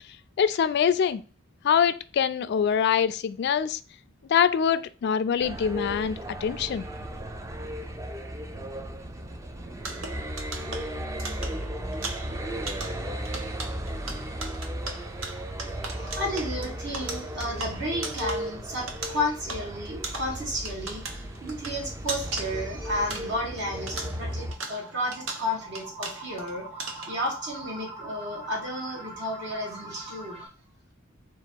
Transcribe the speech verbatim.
It's amazing how it can override signals that would normally demand attention. How do you think uh, the brain can subconsciously consciously influence posture and body language to project, uh, project confidence or fear? We often mimic uh, other without realizing it too.